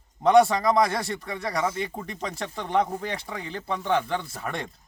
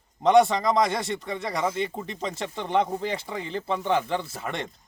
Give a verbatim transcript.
मला सांगा, माझ्या शेतकऱ्याच्या घरात एक कोटी पंच्याहत्तर लाख रुपये एक्स्ट्रा गेले, पंधरा हजार झाड आहेत.